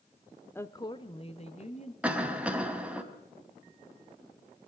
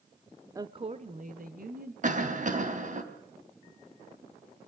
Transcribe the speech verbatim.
Accordingly, the Union